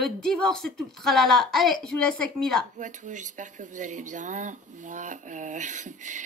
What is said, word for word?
Le divorce et tout le tralala. Allez, je vous laisse avec Mila. Bonjour à tous, j'espère que vous allez bien. Moi, euh,